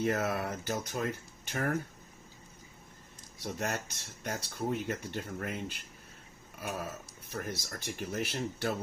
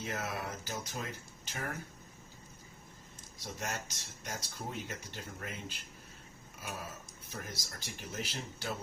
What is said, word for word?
the uh, deltoid turn. So that that's cool. You get the different range uh, for his articulation. Double